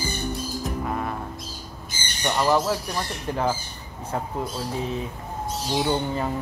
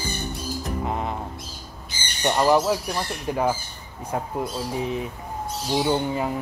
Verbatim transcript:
uh, So awal-awal kita masuk, kita dah disapa oleh burung yang